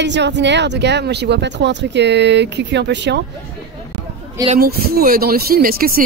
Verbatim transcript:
Vision ordinaire, en tout cas, moi j'y vois pas trop un truc euh, cucu un peu chiant. Et l'amour fou euh, dans le film, est-ce que c'est